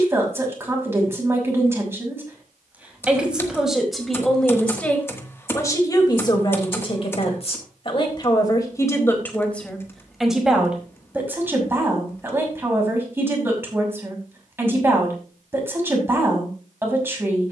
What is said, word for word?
She felt such confidence in my good intentions, and could suppose it to be only a mistake. Why should you be so ready to take offense? At length, however, he did look towards her, and he bowed. But such a bow! At length, however, he did look towards her, and he bowed. But such a bow of a tree!